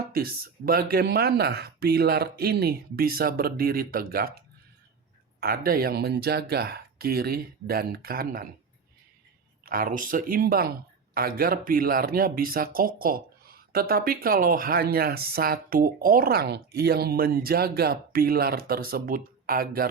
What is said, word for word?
Bagaimana pilar ini bisa berdiri tegak? Ada yang menjaga kiri dan kanan. Harus seimbang agar pilarnya bisa kokoh. Tetapi kalau hanya satu orang yang menjaga pilar tersebut agar